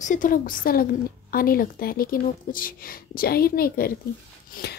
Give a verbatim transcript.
उसे थोड़ा गुस्सा लग आने लगता है, लेकिन वो कुछ जाहिर नहीं करती।